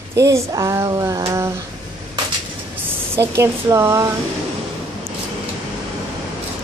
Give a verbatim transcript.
This is our second floor.